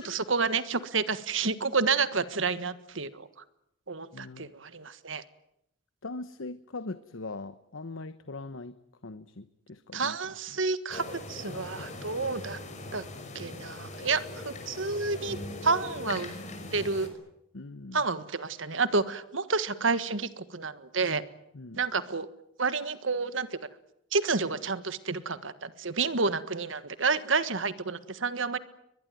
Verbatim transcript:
そこがね、食生活的にここ長くは辛いなっていうのを思ったっていうのはありますね。炭水化物はあんまり取らない感じですか？炭水化物はどうだったっけな。いや、普通にパンは売ってる。パンは売ってましたね。あと、元社会主義国なので、うん、なんかこう、割にこう、なんていうかな、秩序がちゃんとしてる感があったんですよ。貧乏な国なんで、外資が入ってこなくて産業あんまり